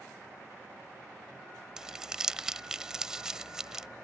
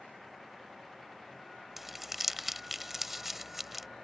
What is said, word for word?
(no speech)